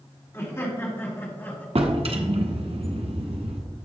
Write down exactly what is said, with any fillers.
(no speech)